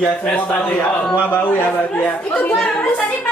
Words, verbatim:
Ya semua bau ya, semua bau ya berarti ya. Itu gua tadi